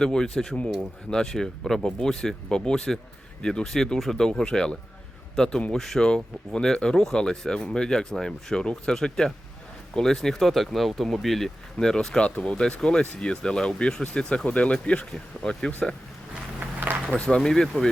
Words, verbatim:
Дивуються, чому наші прабабусі, бабусі, дідусі дуже довго жили. Та тому, що вони рухалися. Ми як знаємо, що рух – це життя. Колись ніхто так на автомобілі не розкатував, десь колись їздили, а в більшості це ходили пішки. От і все. Ось вам і відповідь.